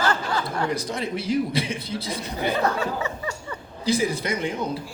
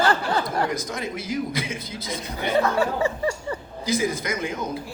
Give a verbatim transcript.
I'm going to start it with you. You just you said it's family owned.